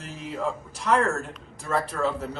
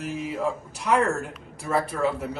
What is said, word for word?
the uh, retired director of the